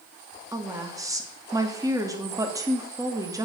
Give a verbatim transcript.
Alas, my fears were but too fully justified.